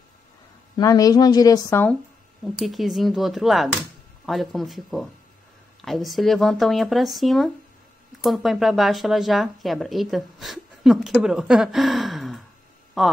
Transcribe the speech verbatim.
Na mesma direção, um piquezinho do outro lado. Olha como ficou. Aí você levanta a unha pra cima, e quando põe pra baixo, ela já quebra. Eita, não quebrou. Ó,